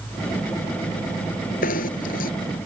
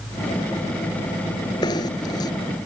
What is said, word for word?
(no speech)